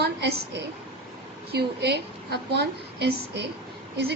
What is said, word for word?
upon S A, Q A upon S A is